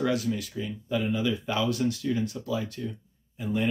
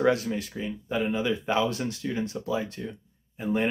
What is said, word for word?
the resume screen that another thousand students applied to and landed